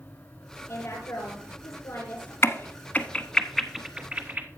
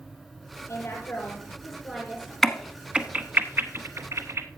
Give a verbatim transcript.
And after all, just like it.